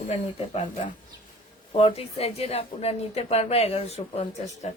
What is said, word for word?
আপুরা নিতে পারবা, ফর্টি সাইজের আপুরা নিতে পারবা এগারোশো পঞ্চাশ টাকা।